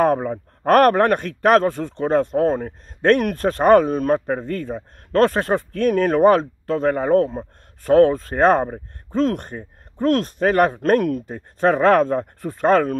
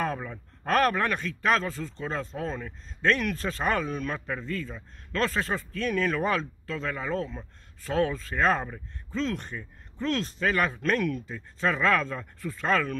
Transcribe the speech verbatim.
Hablan, hablan agitados sus corazones, densas almas perdidas, no se sostiene en lo alto de la loma, sol se abre, cruje, cruce las mentes cerradas, sus almas.